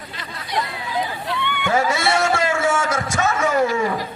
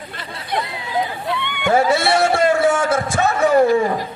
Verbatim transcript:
Pagaya